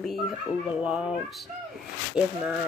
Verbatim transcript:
vlogs. If not,